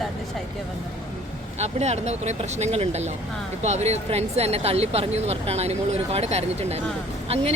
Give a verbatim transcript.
അവിടെ നടന്ന കുറെ പ്രശ്നങ്ങളുണ്ടല്ലോ, ഇപ്പൊ അവര് ഫ്രണ്ട്സ് തന്നെ തള്ളി പറഞ്ഞു എന്ന് പറഞ്ഞിട്ടാണ് അനുമോൾ ഒരുപാട് കരഞ്ഞിട്ടുണ്ടായിരുന്നത്. അങ്ങനെ